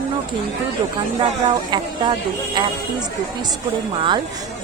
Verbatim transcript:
কিন্তু দোকানদাররাও একটা এক পিস দু পিস করে মাল